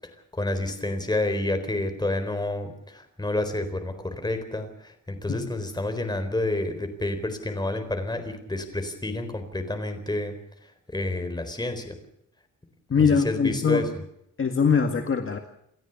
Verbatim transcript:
con asistencia de I A que todavía no, no lo hace de forma correcta. Entonces nos estamos llenando de, de papers que no valen para nada y desprestigian completamente eh, la ciencia. No sé Mira, si has visto eso. eso, eso me hace acordar.